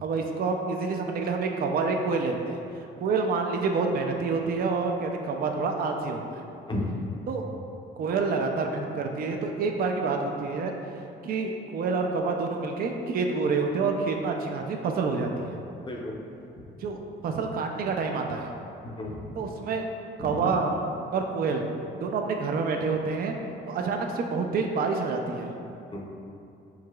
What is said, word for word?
अब इसको आप इजीली समझने के लिए हम एक कौवा और एक कोयल लेते हैं। कोयल मान लीजिए बहुत मेहनती होती है और कहते हैं कौवा थोड़ा आलसी होता है। तो कोयल लगातार मेहनत करती है, तो एक बार की बात होती है कि कोयल और कौवा दोनों मिलके खेत बो रहे होते हैं और खेत में अच्छी खासी फसल हो जाती है। जो फसल काटने का टाइम आता है तो उसमें कौवा और कोयल दोनों अपने घर में बैठे होते हैं, तो अचानक से बहुत तेज बारिश आ जाती है।